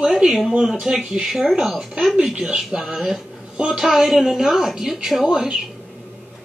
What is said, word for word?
sweaty and want to take your shirt off. That'd be just fine. Or tie it in a knot. Your choice.